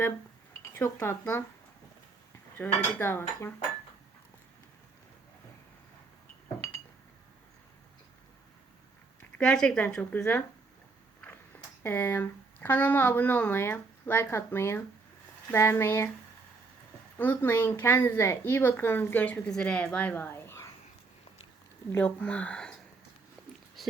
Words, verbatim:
Ve çok tatlı. Şöyle bir daha bakayım. Gerçekten çok güzel. Ee, kanalıma abone olmayı, like atmayı, beğenmeyi unutmayın. Kendinize iyi bakın. Görüşmek üzere. Bay bay. Lokma.